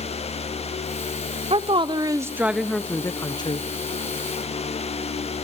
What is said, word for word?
Her father is driving her through the country.